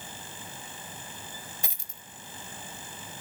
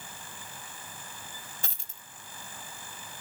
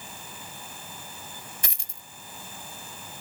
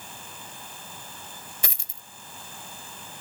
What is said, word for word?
(no speech)